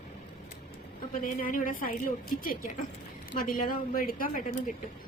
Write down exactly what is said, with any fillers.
അപ്പൊ ഞാനിവിടെ സൈഡിൽ ഒട്ടിച്ച് വെക്കാം കേട്ടോ. മതിലതാവുമ്പോ എടുക്കാൻ പെട്ടെന്ന് കിട്ടും.